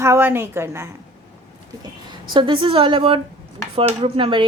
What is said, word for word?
हवा नहीं करना है, ठीक है। So this is all about for group number